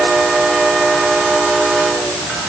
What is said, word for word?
(no speech)